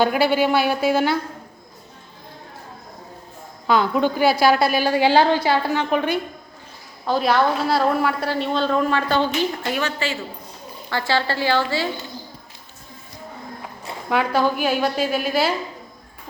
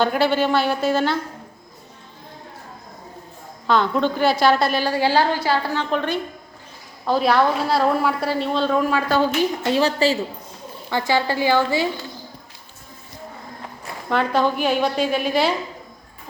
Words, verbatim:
ಹೊರಗಡೆ ಬರೆಯಮ್ಮ ಐವತ್ತೈದನ್ನು. ಹಾಂ, ಹುಡುಕ್ರಿ ಆ ಚಾರ್ಟಲ್ಲಿ ಎಲ್ಲದು. ಎಲ್ಲರೂ ಚಾರ್ಟನ್ನು ಹಾಕ್ಕೊಳ್ರಿ. ಅವ್ರು ಯಾವುದನ್ನು ರೌಂಡ್ ಮಾಡ್ತಾರೆ ನೀವು ಅಲ್ಲಿ ರೌಂಡ್ ಮಾಡ್ತಾ ಹೋಗಿ. ಐವತ್ತೈದು ಆ ಚಾರ್ಟಲ್ಲಿ ಯಾವುದೇ ಮಾಡ್ತಾ ಹೋಗಿ. ಐವತ್ತೈದು ಎಲ್ಲಿದೆ?